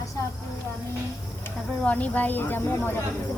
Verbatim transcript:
আশা আপু, আমি, তারপরে রনি ভাই, এই যে আমরা মজা করতেছি।